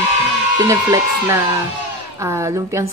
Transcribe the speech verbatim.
pineflex na uh, lumpiang